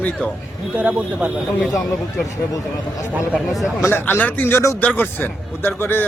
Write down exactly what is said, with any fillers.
মৃত মৃতরা বলতে পারবে না, মৃত আমরা বলতে পারছি, বলতে পারবো। মানে আপনারা তিনজনে উদ্ধার করছেন, উদ্ধার করে